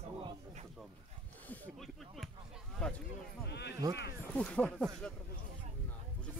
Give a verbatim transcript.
No kurwa.